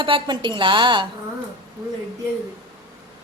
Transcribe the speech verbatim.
Back பண்ணிட்டீங்களா?